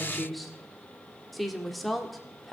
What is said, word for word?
juice. Season with salt,